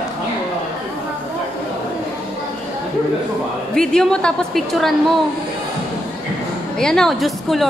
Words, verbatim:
Video mo tapos picturean mo. Ayan o, Diyos ko Lord.